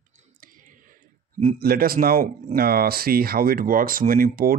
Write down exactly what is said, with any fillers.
Let us now uh, see how it works when you port